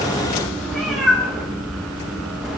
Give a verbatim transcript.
(no speech)